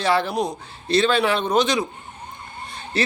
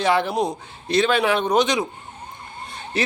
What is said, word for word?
యాగము ఇరవై నాలుగు రోజులు